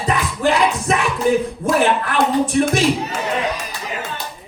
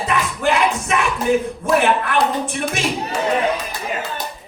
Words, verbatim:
That's where exactly where I want you to be.